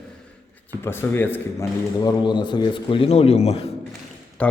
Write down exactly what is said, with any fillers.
Типа советський. В мене є два рулона совєтського лінолеуму.